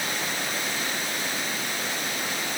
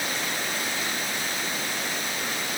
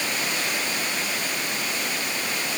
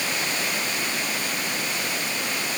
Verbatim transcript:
(no speech)